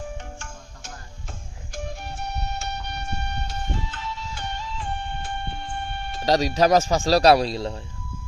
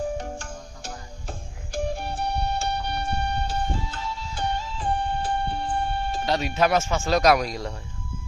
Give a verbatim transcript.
এটা রিঠা মাছ ফাঁসলেও কাম হয়ে গেল হয়।